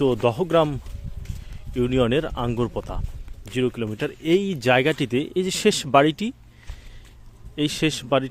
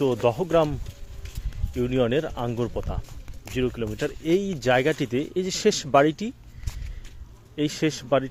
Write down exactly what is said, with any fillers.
তো দহগ্রাম ইউনিয়নের আঙ্গুরপোতা zero kilometre এই জায়গাটিতে এই যে শেষ বাড়িটি, এই শেষ বাড়ি